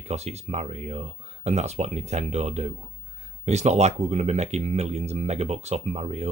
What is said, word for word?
because it's Mario, and that's what Nintendo do. I mean, it's not like we're going to be making millions of megabucks off Mario.